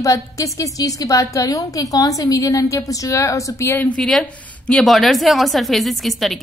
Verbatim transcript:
बात किस किस चीज की बात कर रही हूँ कि कौन से मीडियन, इनके पोस्टीरियर और सुपीरियर, इंफीरियर ये बॉर्डर्स हैं और सरफेसेस किस तरीके